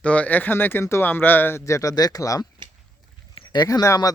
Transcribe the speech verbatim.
তো এখানে কিন্তু আমরা যেটা দেখলাম, এখানে আমাদের